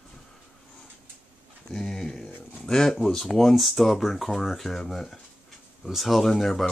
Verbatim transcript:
And that was one stubborn corner cabinet. It was held in there by